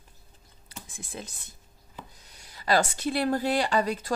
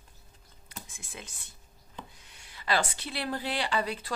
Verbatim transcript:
C'est celle-ci. Alors, ce qu'il aimerait avec toi,